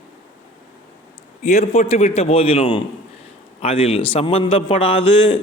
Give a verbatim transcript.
ஏற்பட்டுவிட்ட போதிலும் அதில் சம்பந்தப்படாது